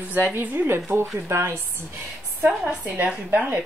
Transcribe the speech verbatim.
Vous avez vu le beau ruban ici. Ça, là, c'est le ruban le